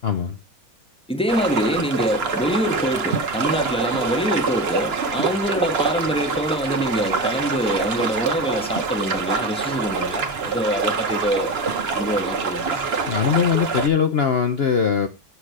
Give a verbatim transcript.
ஆமா. இதே மாதிரி நீங்க வெளியூர் போயிட்டு, தமிழ்நாட்டுல இல்லாம வெளியூர் போயிட்டு, அவங்களோட பாரம்பரியத்தோட வந்து நீங்க கலந்து அவங்களோட உணவுகள சாப்பிட்டதுண்டுங்களா? ருசிச்சதுண்டுங்களா? அது அத பத்தி ஏதோ அனுபவம் இருக்குங்களா? அனுபவம் வந்து பெரிய அளவுக்கு நான் வந்து